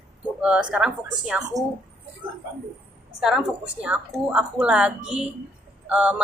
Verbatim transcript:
Tuh, uh, sekarang fokusnya aku sekarang fokusnya aku aku lagi uh,